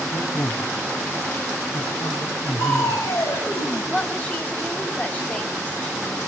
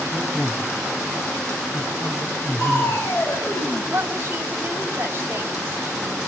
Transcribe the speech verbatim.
What was she interviewing for, Steve?